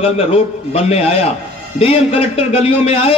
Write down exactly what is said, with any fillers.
बगल में रोड बनने आया, डीएम कलेक्टर गलियों में आए।